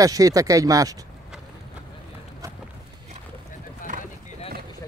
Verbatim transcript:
Tessétek egymást!